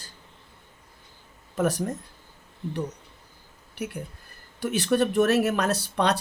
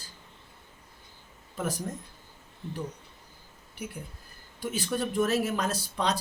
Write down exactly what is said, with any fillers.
Plus में दो, ठीक है। तो इसको जब जोड़ेंगे माइनस पाँच